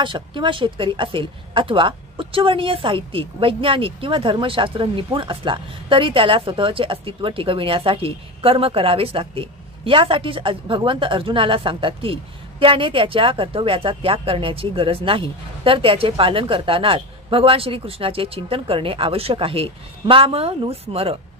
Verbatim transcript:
शासक किंवा शेतकरी असेल अथवा उच्चवर्णीय साहित्यिक, वैज्ञानिक किंवा धर्मशास्त्र निपुण असला तरी त्याला स्वतःचे अस्तित्व टिकविण्यासाठी कर्म करावेच लागते। यासाठीच भगवंत अर्जुनाला सांगतात की त्याने त्याच्या कर्तव्याचा त्याग करण्याची गरज नाही, तर त्याचे पालन करतानाच भगवान श्रीकृष्णाचे चिंतन करणे आवश्यक आहे। माम नु स्मर